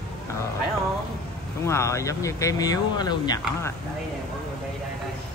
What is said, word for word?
Ờ. Phải không? Đúng rồi, giống như cái miếu lưu nhỏ rồi. Đây nè mọi người, đây đây đây.